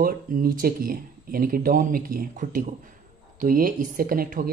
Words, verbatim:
नीचे किए यानी कि डाउन में किए खुट्टी को, तो ये इससे कनेक्ट हो गया।